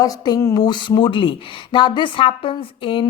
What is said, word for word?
thing moves smoothly. Now this happens in